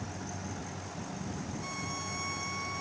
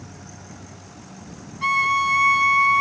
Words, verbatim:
(no speech)